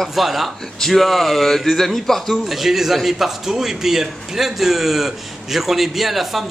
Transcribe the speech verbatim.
Voilà. Tu as euh, des amis partout. J'ai des amis partout et puis il y a plein de... Je connais bien la femme